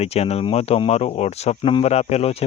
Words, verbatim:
ચેનલમાં તો અમારો વોટ્સઅપ નંબર આપેલો છે,